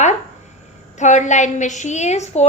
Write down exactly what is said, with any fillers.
third line में she is, fourth